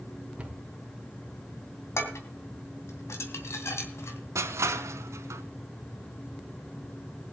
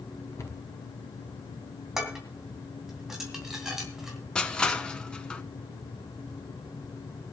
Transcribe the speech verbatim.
(no speech)